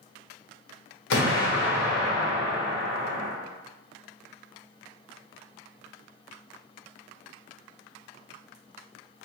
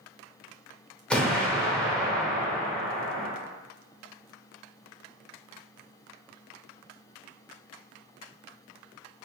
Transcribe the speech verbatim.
(no speech)